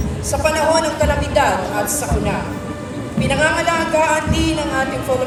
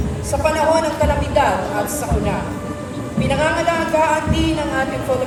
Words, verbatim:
Sa panahon ng kalamidad at sakuna, pinangangalagaan din ang ating